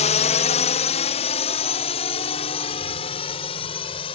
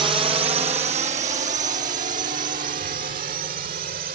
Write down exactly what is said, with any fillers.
(no speech)